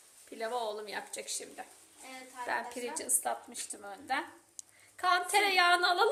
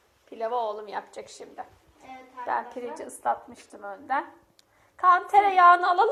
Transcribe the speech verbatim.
Pilavı oğlum yapacak şimdi. Evet arkadaşlar. Ben pirinci ıslatmıştım önden. Kan tereyağını alalım.